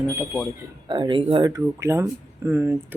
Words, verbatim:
রান্নাটা পরে। আর এই ঘরে ঢুকলাম তো